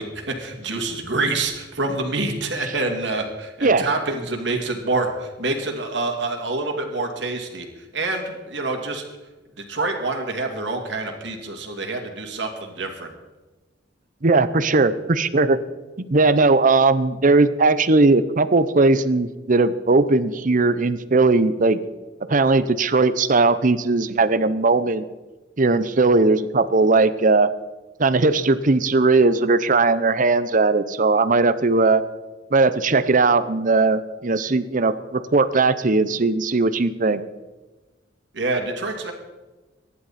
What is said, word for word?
juices grease from the meat and, uh, and yeah. toppings, and makes it more makes it a, a, a little bit more tasty. And you know, just Detroit wanted to have their own kind of pizza, so they had to do something different. Yeah, for sure, for sure. Yeah, no, um, there is actually a couple places that have opened here in Philly. Like apparently, Detroit style pizzas having a moment here in Philly. There's a couple like. Uh, kind of hipster pizzerias that are trying their hands at it, so I might have to uh, might have to check it out and uh, you know see you know report back to you and see see what you think. Yeah, Detroit's